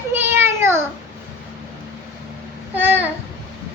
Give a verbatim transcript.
Piano. Huh.